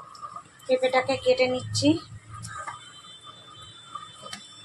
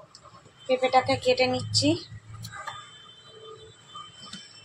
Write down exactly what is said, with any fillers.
পেঁপেটাকে কেটে নিচ্ছি।